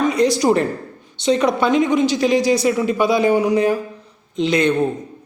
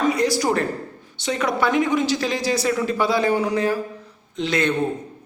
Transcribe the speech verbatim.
ఏ student. So ఇక్కడ పనిని గురించి తెలియజేసేటువంటి పదాలు ఏమైనా ఉన్నాయా? లేవు.